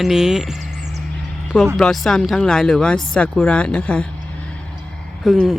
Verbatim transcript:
อันนี้พวกบลอสซัมทั้งหลายหรือว่าซากุระนะคะเพิ่ง